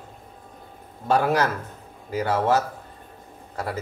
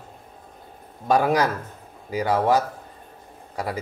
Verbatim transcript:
barengan dirawat karena di